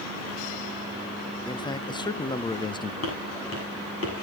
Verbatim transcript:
In fact, a certain number of instances